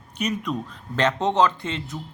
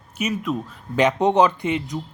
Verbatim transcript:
কিন্তু ব্যাপক অর্থে যুক্ত